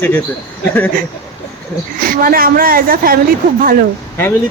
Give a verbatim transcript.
খেতে মানে আমরা এজ আ ফ্যামিলি খুব ভালো ফ্যামিলি